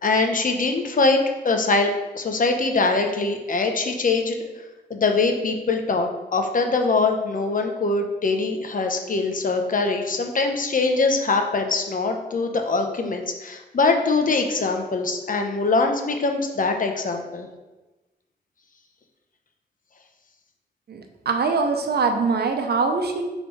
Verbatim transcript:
And she didn't fight uh, sil- society directly, and she changed the way people taught. After the war, no one could deny her skills or courage. Sometimes changes happens not through the arguments, but through the examples, and Mulan's becomes that example. I also admired how she